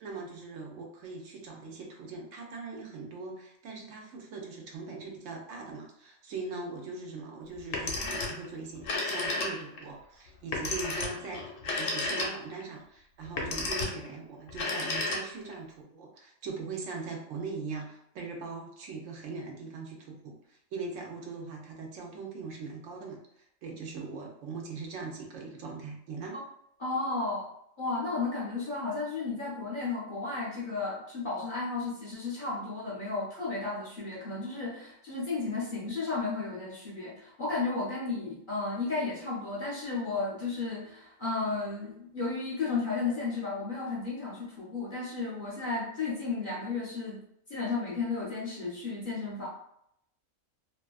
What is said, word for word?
那么就是我可以去找的一些途径，它当然也很多，但是它付出的就是成本是比较大的嘛。所以呢，我就是什么，我就是在家里就会做一些家务活，以及就是说在就是社交网站上，然后就是因为给我们就在我们郊区这样徒步，就不会像在国内一样背着包去一个很远的地方去徒步，因为在欧洲的话，它的交通费用是蛮高的嘛。对，就是我我目前是这样子一个一个状态，你呢？哦，哇，那我能感觉出来，好像就是你在国内和国外这个就保持的爱好是其实是差不多的，没有特别大的区别，可能就是就是进行的形式上面会有点区别。我感觉我跟你嗯、呃应该也差不多，但是我就是嗯、呃由于各种条件的限制吧，我没有很经常去徒步，但是我现在最近两个月是基本上每天都有坚持去健身房。